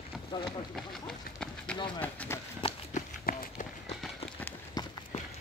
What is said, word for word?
chilometri.